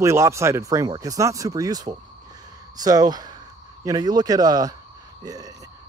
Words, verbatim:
lopsided framework. It's not super useful. So, you know, you look at, uh,